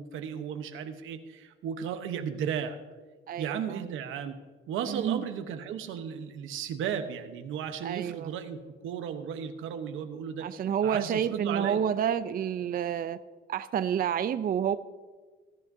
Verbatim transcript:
فريق هو مش عارف إيه وغ ي بالدراع، يا أيوه عم اهدى فاهمة. يا عم، وصل الأمر إنه كان هيوصل ل ل للسباب يعني، إن هو عشان يفرض أيوه. رأيه في الكورة والرأي الكروي اللي هو بيقوله ده، عشان هو عايز شايف يفرضه إن عليَّ. هو ده ال أحسن لعيب وهو